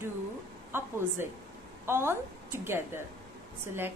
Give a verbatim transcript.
do opposite all together. So let's